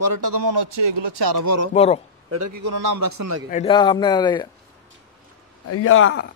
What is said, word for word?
পরেরটা তো মনে হচ্ছে এগুলো হচ্ছে আরো বড় বড়। এটা কি কোনো নাম রাখছেন নাকি? এটা আপনার ইয়া